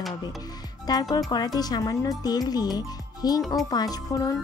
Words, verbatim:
হবে। তারপর কড়াতে সামান্য তেল দিয়ে হিং ও পাঁচফোড়ন